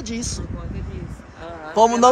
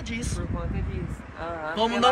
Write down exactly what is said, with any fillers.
Disso. Por conta disso. Uhum. Como não